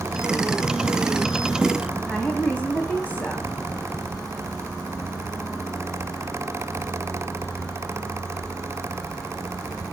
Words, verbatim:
I have reason to think so.